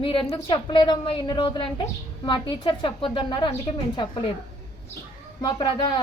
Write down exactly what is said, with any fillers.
మీరు ఎందుకు చెప్పలేదమ్మా ఇన్ని రోజులు అంటే మా టీచర్ చెప్పొద్దన్నారు, అందుకే మేము చెప్పలేదు. మా ప్రధాన